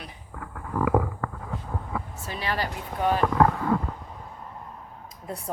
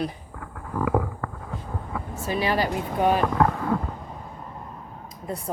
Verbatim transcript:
So now that we've got the